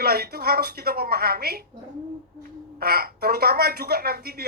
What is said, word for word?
Setelah itu harus kita memahami, nah, terutama juga nanti di